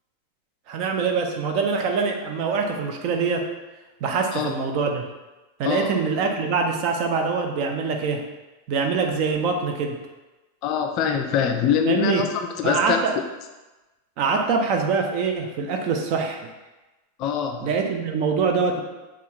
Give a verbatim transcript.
هنعمل إيه بس؟ ما هو ده اللي أنا خلّاني أمّا وقعت في المشكلة ديّة، بحثت في آه. الموضوع ده، فلقيت إن آه. الأكل بعد الساعة سبعة دوّة بيعمل لك إيه، بيعمل لك زي بطن كده. آه، فاهم، فاهم، لإن المعدة فاهمني؟ أصلًا بتبقى فأنا قعدت استرخت. قعدت أبحث بقى في إيه، في الأكل الصحّي، آه. لقيت إن الموضوع دوّة